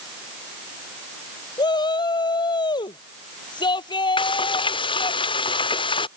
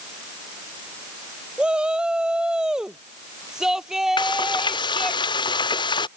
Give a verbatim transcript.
Woo! Sophie!